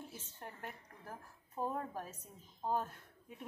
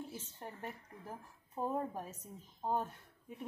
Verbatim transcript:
is fed back to the forward biasing, or it